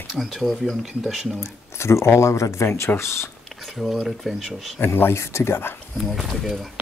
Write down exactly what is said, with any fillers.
and to love you unconditionally through all our adventures through all our adventures in life together. In life together.